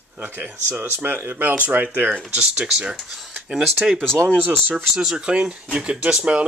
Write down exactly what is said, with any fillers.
Okay, so it's it mounts right there and it just sticks there. And this tape, as long as those surfaces are clean, you could dismount it.